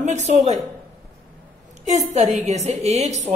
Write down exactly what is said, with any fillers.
Mix हो गए। इस तरीके से एक